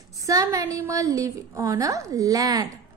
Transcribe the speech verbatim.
Some animals live on a land.